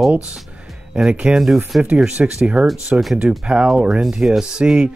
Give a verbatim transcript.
volts, and it can do fifty or sixty hertz, so it can do P A L or N T S C.